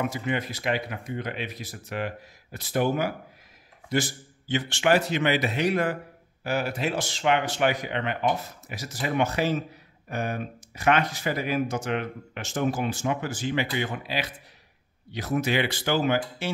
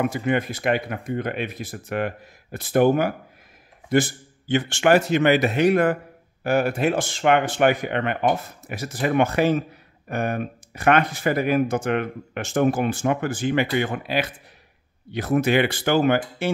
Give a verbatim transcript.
natuurlijk nu even kijken naar pure eventjes het, uh, het stomen. Dus je sluit hiermee de hele, uh, het hele accessoire sluit je ermee af. Er zit dus helemaal geen uh, gaatjes verder in dat er uh, stoom kan ontsnappen. Dus hiermee kun je gewoon echt je groente heerlijk stomen in